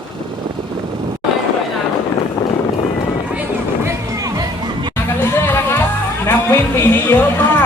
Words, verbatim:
นักวิ่งปีนี้เยอะมาก